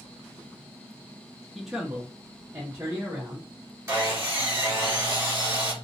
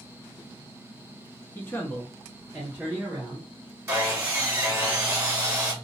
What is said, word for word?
He trembled, and turning around,